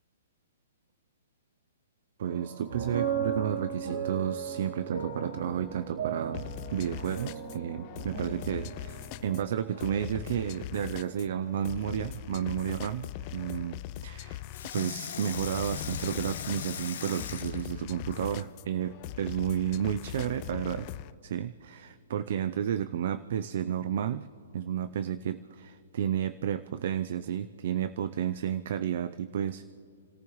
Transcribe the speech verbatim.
Pues tu P C cumple con los requisitos siempre tanto para trabajo y tanto para videojuegos. Eh, me parece que en base a lo que tú me dices que le agregaste digamos más memoria, más memoria RAM, mm, pues mejora bastante lo que es la optimización pues, los procesos de tu computadora. Eh, es muy, muy chévere, la verdad, ¿sí? Porque antes de ser una P C normal, es una P C que tiene prepotencia, ¿sí? Tiene potencia en calidad y pues